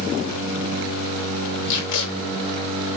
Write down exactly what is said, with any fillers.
(no speech)